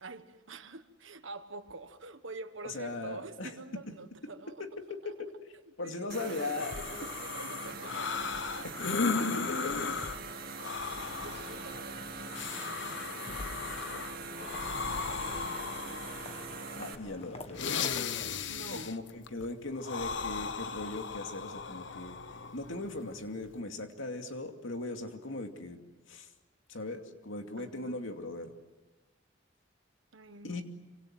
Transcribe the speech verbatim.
Ay, ¿a poco? Oye, O por sea, cierto, si no te has notado, por si no últimamente sabía. como que te veo como que muy calmado. ¿Qué te pasa? Y ya lo dejé de ver. O como No. que quedó en que no sabía qué, qué rollo, qué hacer. O sea, como que no tengo información de- como exacta de eso, pero güey, o sea, fue como de que, ¿sabes? Como de que, güey, tengo novio, brother. Ay, Y no.